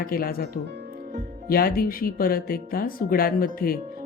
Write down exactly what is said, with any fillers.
केला जातो. या दिवशी परत एकदा सुगडांमध्ये